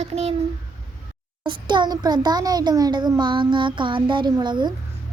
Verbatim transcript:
first അതിന് പ്രധാനമായിട്ടും വേണ്ടത് മാങ്ങ, കാന്താരി മുളക്,